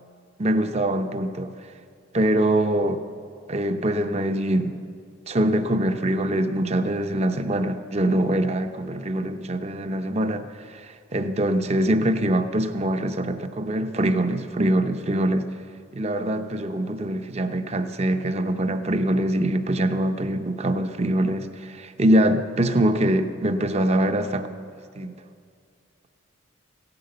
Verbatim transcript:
me gustaban, punto. Pero eh, pues en Medellín son de comer frijoles muchas veces en la semana. Yo no era de comer frijoles muchas veces en la semana. Entonces siempre que iba pues como al restaurante a comer, frijoles, frijoles, frijoles. Y la verdad pues llegó un punto en el que ya me cansé de que solo fueran frijoles y dije pues ya no voy a pedir nunca más frijoles. Y ya pues como que me empezó a saber hasta como distinto.